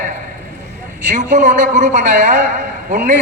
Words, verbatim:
शिव को उन्होंने गुरु बनाया उन्नीस